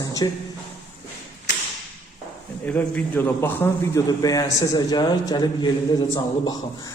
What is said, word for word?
ki, evə videoda baxın, videoda bəyənsəz əgər, gəlib yerində də canlı baxın.